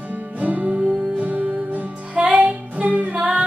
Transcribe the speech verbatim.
(no speech)